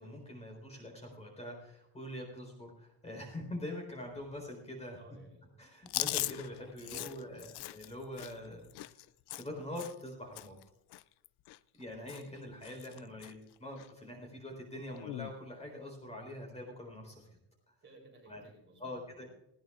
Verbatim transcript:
ممكن ما ياخدوش الأكشن في وقتها ويقولوا لي: "يا ابني اصبر." آآ دايمًا كان عندهم مثل كده آه يعني مثل كده بيحبّوا يقولوه اللي هو "تبات نهار تصبح رماد." يعني أيًا كان الحياة اللي إحنا الموقف اللي إحنا فيه دلوقتي الدنيا مولّعة إمم. وكل حاجة، اصبر عليها هتلاقي بكرة النهار صفيت. كده، كده مع هينتهي آه مضبوط. كده